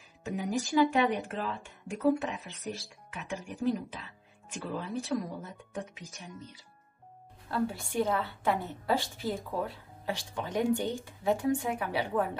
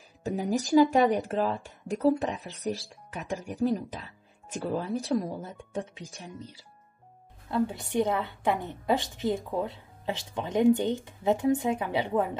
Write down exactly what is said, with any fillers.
Pnenična devět grad, decompré versist čtyřicet minuta, cigurujeme čemolet dat pičen mír. Ambel sira tani öst firkor, öst valenzeit, vetem se gamler guarda.